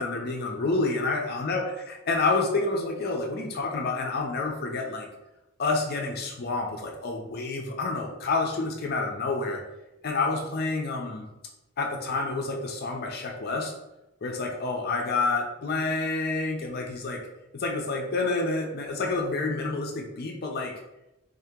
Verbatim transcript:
and they're being unruly, and I I'll never and I was thinking, I was like, "Yo, like, what are you talking about?" And I'll never forget, like, us getting swamped with, like, a wave I don't know, college students came out of nowhere, and I was playing, um at the time, it was, like, the song by Sheck West, where it's like, "Oh, I got blank," and, like, he's like it's like this, like, it's like a very minimalistic beat, but, like,